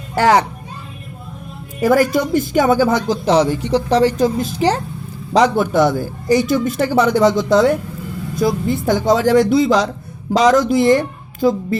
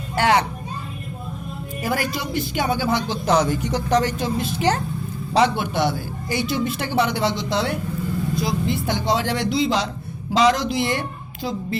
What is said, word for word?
এক। এবার এই চব্বিশকে আমাকে ভাগ করতে হবে। কি করতে হবে? এই চব্বিশকে ভাগ করতে হবে। এই চব্বিশটাকে বারোতে ভাগ করতে হবে। চব্বিশ তাহলে কবার যাবে? দুইবার। বারো দুইয়ে চব্বিশ।